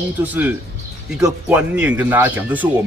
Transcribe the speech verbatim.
一就是一个观念跟大家讲，这是我们。